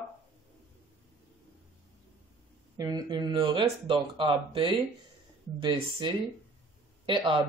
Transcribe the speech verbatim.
Il, il me reste donc A B, B C et A